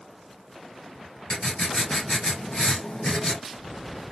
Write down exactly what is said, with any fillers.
(no speech)